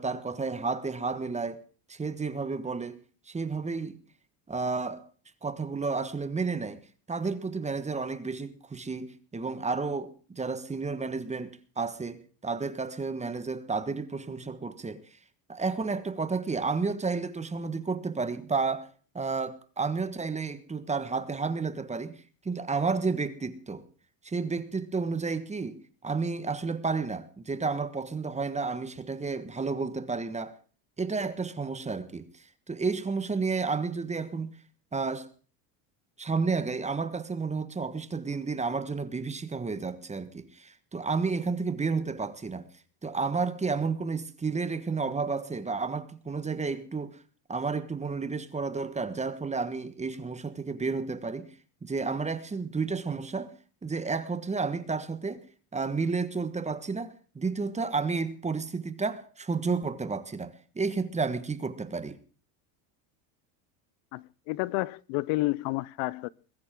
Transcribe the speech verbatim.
তার কথায় হাতে হা মেলায়, সে যেভাবে বলে সেইভাবেই কথাগুলো আসলে মেনে নেয়, তাদের প্রতি ম্যানেজার অনেক বেশি খুশি। এবং আরও যারা সিনিয়র ম্যানেজমেন্ট আছে তাদের কাছে ম্যানেজার তাদেরই প্রশংসা করছে। এখন একটা কথা কি, আমিও চাইলে তোষামোদী করতে পারি বা আমিও চাইলে একটু তার হাতে হা মেলাতে পারি, কিন্তু আমার যে ব্যক্তিত্ব সেই ব্যক্তিত্ব অনুযায়ী কি আমি আসলে পারি না, যেটা আমার পছন্দ হয় না আমি সেটাকে ভালো বলতে পারি না। এটা একটা সমস্যা আর কি। তো এই সমস্যা নিয়ে আমি যদি এখন সামনে আগাই, আমার কাছে মনে হচ্ছে অফিসটা দিন দিন আমার জন্য বিভীষিকা হয়ে যাচ্ছে আর কি। তো আমি এখান থেকে বের হতে পারছি না। তো আমার কি এমন কোনো স্কিলের এখানে অভাব আছে, বা আমার কি কোনো জায়গায় একটু আমার একটু মনোনিবেশ করা দরকার যার ফলে আমি এই সমস্যা থেকে বের হতে পারি? যে আমার অ্যাকচুয়ালি দুইটা সমস্যা, যে এক হচ্ছে আমি তার সাথে মিলে চলতে পারছি না, দ্বিতীয়ত আমি এই পরিস্থিতিটা সহ্য করতে পারছি না। এই ক্ষেত্রে আমি কি করতে পারি? আচ্ছা, এটা তো জটিল সমস্যা আসলে।